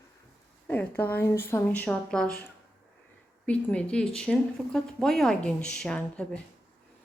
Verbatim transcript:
Evet, daha henüz tam inşaatlar bitmediği için, fakat bayağı geniş yani tabi.